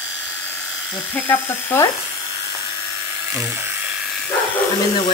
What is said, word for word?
We'll pick up the foot. Oh. I'm in the way.